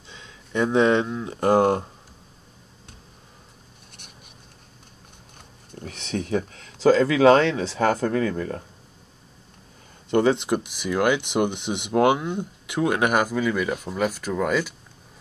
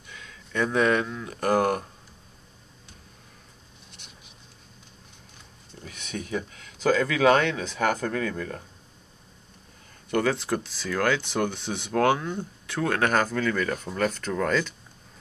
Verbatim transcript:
And then, uh, let me see here. So every line is half a millimeter. So that's good to see, right? So this is one, two and a half millimeter from left to right.